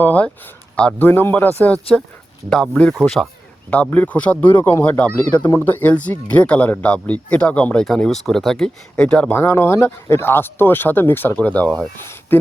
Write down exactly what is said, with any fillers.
হয়। আর দুই নম্বর আছে হচ্ছে ডাবলির খোসা। ডাবলির খোসা দুই রকম হয় ডাবলি, এটাতে মূলত এলসি গ্রে কালারের ডাবলি, এটাকে আমরা এখানে ইউজ করে থাকি। এটা আর ভাঙানো হয় না, এটা আস্ত ওর সাথে মিক্সার করে দেওয়া হয়।